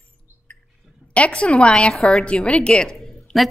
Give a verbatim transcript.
X and Y, I heard you. Very good.